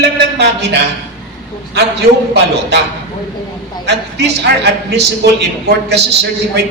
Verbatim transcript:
lang ng makina at yung balota. And these are admissible in court kasi certified